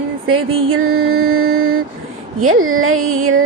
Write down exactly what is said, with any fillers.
செவியில் எல்லையில்